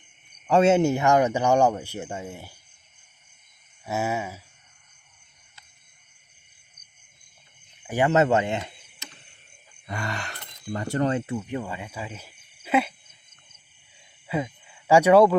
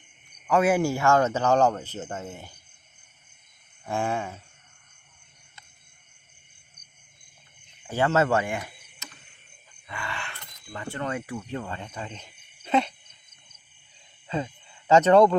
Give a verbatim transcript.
အောက်ရဲ့အနေထားတော့တလောက်လောက်ပဲရှိရသားရဲ့အဲအရမ်းမိုက်ပါတယ်အာဒီမှာကျွန်တော်တူပြပါတယ်သားတွေဟဲ့ဟဲ့ဒါကျွန်တော်